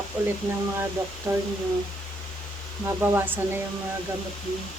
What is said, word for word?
ulit ng mga doktor nyo, mabawasan na yung mga gamot niyo.